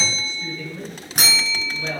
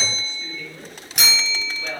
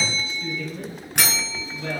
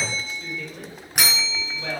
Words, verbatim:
shooting well.